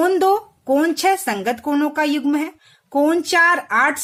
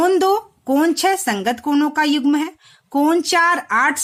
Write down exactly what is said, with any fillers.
कौन दो, कौन छह संगत कोणों का युग्म है। कौन चार आठ